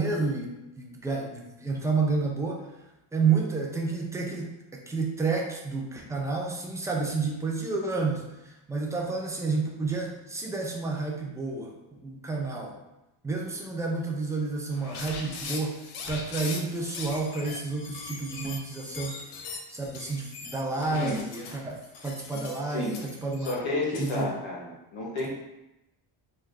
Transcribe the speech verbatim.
e, e entrar uma grana boa, é muito, tem que ter aquele, aquele track do canal, assim, sabe, assim, depois de anos. Mas eu tava falando assim, a gente podia, se desse uma hype boa, um canal, mesmo se não der muita visualização, uma hype boa, para atrair o pessoal para esses outros tipos de monetização, sabe, assim, da live, participar da live, Sim. participar do... Só que aí que tá, cara, não tem...